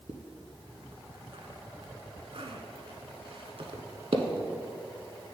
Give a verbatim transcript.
(no speech)